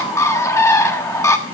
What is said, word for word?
(no speech)